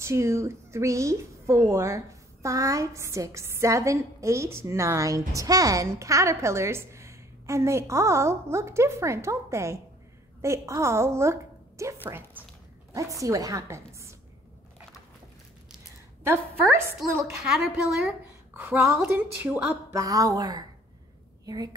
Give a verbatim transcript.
two, three, four, five, six, seven, eight, nine, ten caterpillars, and they all look different, don't they? They all look different. Let's see what happens. The first little caterpillar crawled into a bower. Here it